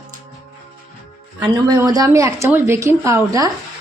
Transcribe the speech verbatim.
আর নম্বরের মধ্যে আমি এক চামচ বেকিং পাউডার